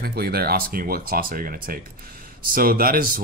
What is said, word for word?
Technically, they're asking you what class are you going to take. So that is